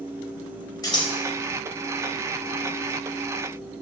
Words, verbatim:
(no speech)